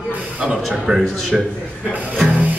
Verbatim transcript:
I love Chuck Berry's shit.